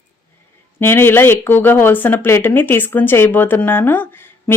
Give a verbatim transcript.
నేను ఇలా ఎక్కువగా హోల్స్ ఉన్న ప్లేట్ని తీసుకుని చేయబోతున్నాను.